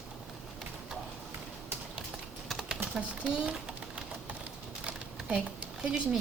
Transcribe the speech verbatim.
백사십 티 백 해주시면